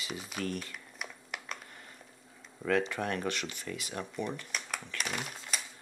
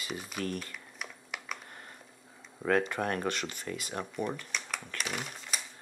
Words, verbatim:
This is the red triangle should face upward. Okay.